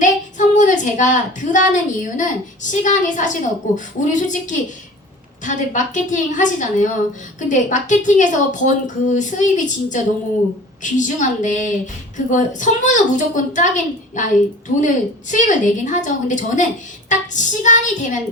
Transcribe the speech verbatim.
근데 선문을 제가 드라는 이유는 시간이 사실 없고, 우리 솔직히 다들 마케팅 하시잖아요. 근데 마케팅에서 번 그 수입이 진짜 너무 귀중한데 그거 선물로 무조건 따긴 아니 돈을 수익을 내긴 하죠. 근데 저는 딱 시간이 되면